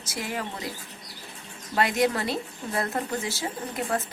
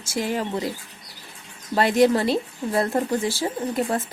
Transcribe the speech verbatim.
छह या बुरे। बाय देयर मनी, वेल्थ और पोजीशन, उनके पास